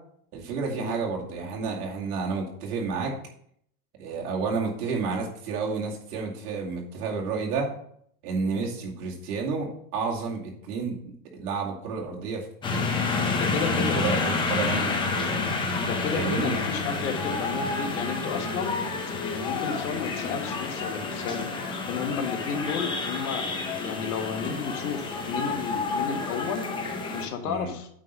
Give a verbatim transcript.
الفكرة في حاجة برضه، يعني احنا احنا انا متفق معاك. اه، او انا متفق مع ناس كتير قوي، ناس كتير متفق متفق بالرأي ده، ان ميسي وكريستيانو اعظم اتنين لعبوا الكرة الارضية في التاريخ. ده كده كده ده يعني ده كده كده مفيش حد يختلف عن النقطة دي. يعني انتوا اصلا يعني ممكن السؤال ما يتسألش ميسي ولا كريستيانو، لان هما الاتنين دول هما، يعني لو هنيجي نشوف مين ال- مين الاول مش هتعرف